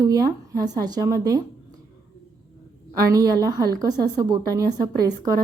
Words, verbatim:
घेऊया ह्या साच्यामध्ये आणि याला हलकंसं असं बोटाने असं प्रेस करत